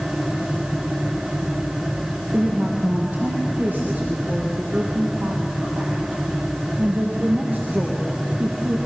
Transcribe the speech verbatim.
We have now found ten places before the broken path back, and at the next door, if you